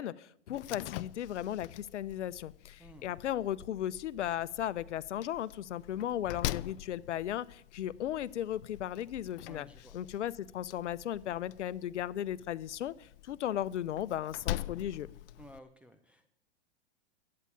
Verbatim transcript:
pour faciliter vraiment la cristallisation. Et Mmh. après, on retrouve aussi bah, ça avec la Saint-Jean, hein, tout simplement, ou alors des rituels païens qui ont été repris par l'Église au Ouais, final. je vois. Donc tu vois, ces transformations, elles permettent quand même de garder les traditions tout en leur donnant bah, un sens religieux. Ouais, OK, ouais.